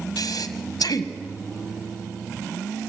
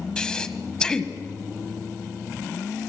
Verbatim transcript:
(no speech)